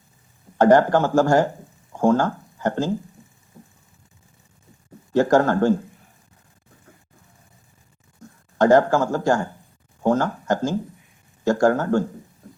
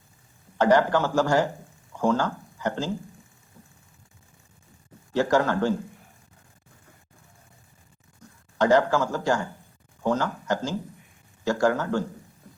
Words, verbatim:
Adapt का मतलब है होना, हैपनिंग या करना, डूइंग। अडेप्ट का मतलब क्या है? होना, हैपनिंग या करना, डूइंग।